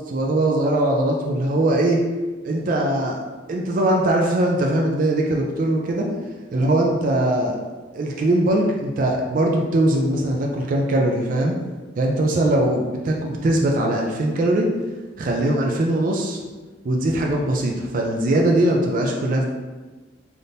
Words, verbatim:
صغيره صغيره وعضلات، واللي هو ايه، انت انت طبعا انت عارف، انت فاهم الدنيا دي كدكتور وكده، اللي هو انت الكلين بالك انت برضو بتوزن مثلا هتاكل كام كالوري، فاهم؟ يعني انت مثلا لو بتاكل بتثبت على ألفين كالوري، خليهم ألفين ونص وتزيد حاجات بسيطه، فالزياده دي ما بتبقاش كلها